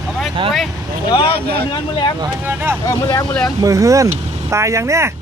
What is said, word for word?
เอาไปคุยเออมือเฮือนมือแรงเออมือแรงมือแรงมือเฮือนตายอย่างเนี้ย